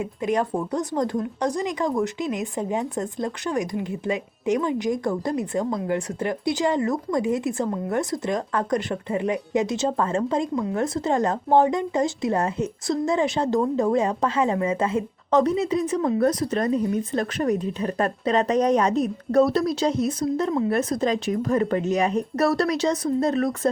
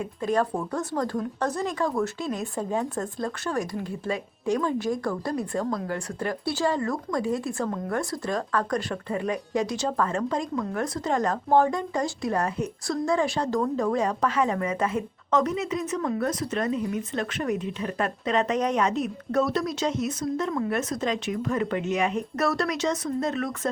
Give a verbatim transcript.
तर या फोटोजमधून अजून एका गोष्टीने सगळ्यांचंच लक्ष वेधून घेतलंय, ते म्हणजे गौतमीचं मंगळसूत्र. तिच्या लुकमध्ये तिचं मंगळसूत्र आकर्षक ठरलंय. या तिच्या पारंपरिक मंगळसूत्राला मॉडर्न टच दिला आहे. सुंदर अशा दोन डवळ्या पाहायला मिळत आहेत. अभिनेत्रींचं मंगळसूत्र नेहमीच लक्षवेधी ठरतात, तर आता या यादीत गौतमीच्या ही सुंदर मंगळसूत्राची भर पडली आहे. गौतमीच्या सुंदर लुक्स